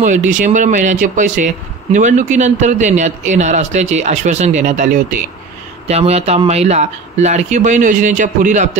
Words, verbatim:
त्यामुळे डिसेंबर महिन्याचे पैसे निवडणुकीनंतर देण्यात येणार असल्याचे आश्वासन देण्यात आले होते। त्यामुळे आता महिला लाडकी बहीण योजनेच्या पुढील हप्त्यात